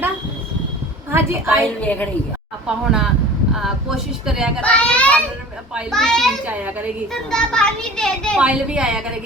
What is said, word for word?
ਹਾਂਜੀ ਪਾਇਲ ਵੇਖ ਰਹੀ ਹੈ। ਆਪਾਂ ਹੁਣ ਕੋਸ਼ਿਸ਼ ਕਰਿਆ ਕਰਾਂਗੇ ਪਾਇਲ ਵੀ ਆਇਆ ਕਰੇਗੀ, ਪਾਇਲ ਵੀ ਆਇਆ ਕਰੇਗੀ।